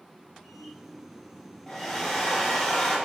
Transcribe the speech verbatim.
(no speech)